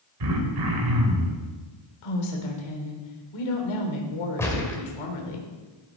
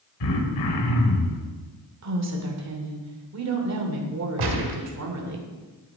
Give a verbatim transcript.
Oh, said D'Artagnan, we don't now make war as we did formerly.